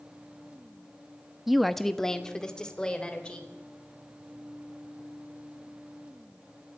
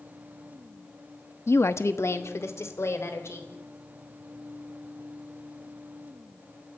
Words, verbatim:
You are to be blamed for this display of energy.